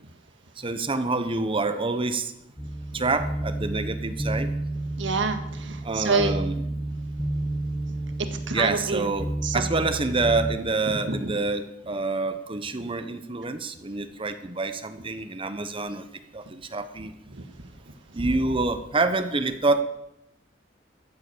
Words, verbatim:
So somehow you are always trapped at the negative side. Yeah. So it, Um, it's kind yeah. of in So as well as in the in the in the uh, consumer influence, when you try to buy something in Amazon or TikTok and Shopee, you haven't really thought